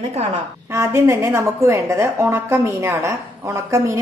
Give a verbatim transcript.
കാണാം. ആദ്യം തന്നെ നമുക്ക് വേണ്ടത് ഉണക്ക മീനാണ്. ഉണക്ക മീൻ